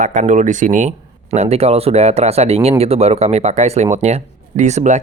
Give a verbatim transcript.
takan dulu di sini. Nanti kalau sudah terasa dingin gitu baru kami pakai selimutnya. Di sebelah